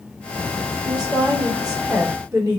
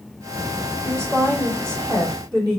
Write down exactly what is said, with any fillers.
Whose line is that beneath